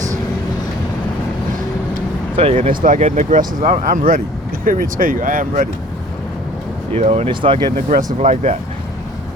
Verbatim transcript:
Tell you, and they start getting aggressive. I'm, I'm ready. Let me tell you, I am ready. You know, and they start getting aggressive like that.